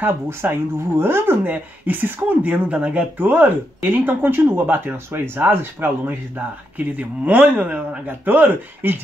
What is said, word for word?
acabou saindo voando, né, e se escondendo da Nagatoro. Ele então continua batendo suas asas para longe daquele demônio, né, Nagatoro, e